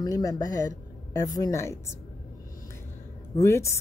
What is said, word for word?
family member head every night. Read